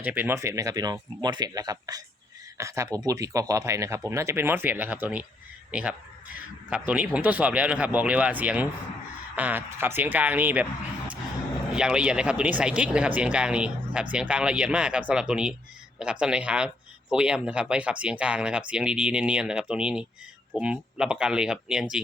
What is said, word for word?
จะเป็นมอสเฟตไหมครับพี่น้องมอสเฟตแล้วครับอ่ะถ้าผมพูดผิดก็ขออภัยนะครับผมน่าจะเป็นมอสเฟตแล้วครับตัวนี้นี่ครับครับตัวนี้ผมทดสอบแล้วนะครับบอกเลยว่าเสียงอ่าขับเสียงกลางนี่แบบอย่างละเอียดเลยครับตัวนี้ใส่กิ๊กนะครับเสียงกลางนี่ครับเสียงกลางละเอียดมากครับสำหรับตัวนี้นะครับท่านไหนหา โพ วี เอ็ม นะครับไว้ขับเสียงกลางนะครับเสียงดีๆเนียนๆนะครับตัวนี้นี่ผมรับประกันเลยครับเนียนจริง